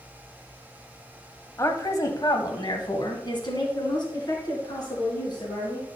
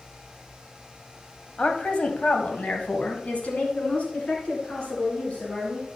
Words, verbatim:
Our present problem, therefore, is to make the most effective possible use of our